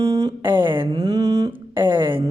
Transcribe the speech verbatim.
n n